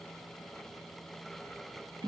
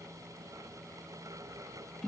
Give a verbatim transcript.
(no speech)